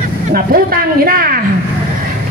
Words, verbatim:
ngập hút tăng vậy nè